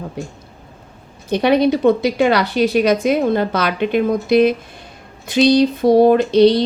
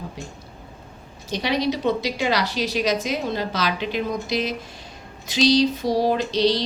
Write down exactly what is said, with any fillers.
হবে। এখানে কিন্তু প্রত্যেকটা রাশি এসে গেছে ওনার বার্থ ডেটের মধ্যে থ্রি ফোর এইট